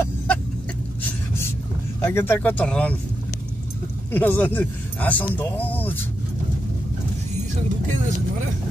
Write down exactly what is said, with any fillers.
Aquí está el cotorrón. No son, ah, son dos. Sí, ¿qué es de señora?